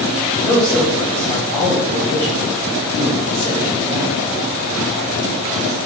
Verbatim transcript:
those symptoms are all related to the